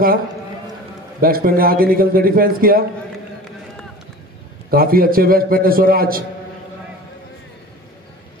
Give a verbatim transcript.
Batsman ने आगे निकल कर डिफेंस किया, काफी अच्छे बैट्समैन है स्वराज।